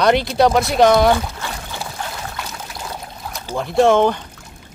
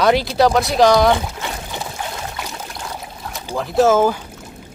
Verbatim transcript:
Mari kita bersihkan. Wadidaw.